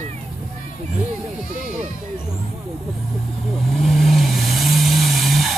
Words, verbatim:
(no speech)